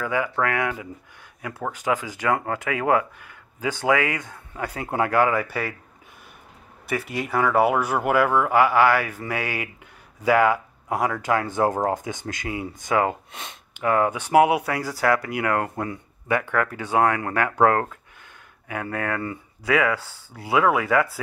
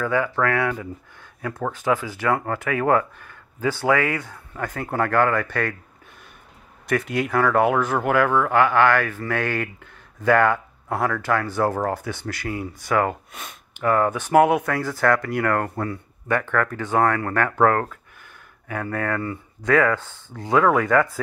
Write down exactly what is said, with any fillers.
that brand and import stuff is junk. I'll tell you what, this lathe, I think when I got it I paid fifty-eight hundred dollars or whatever. I, I've made that a hundred times over off this machine. So uh, the small little things that's happened, you know, when that crappy design, when that broke, and then this, literally that's it.